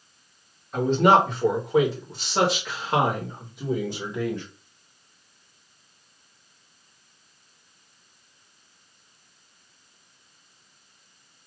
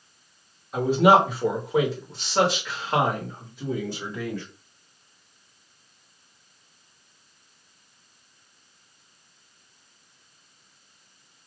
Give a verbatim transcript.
I was not before acquainted with such kind of doings or danger.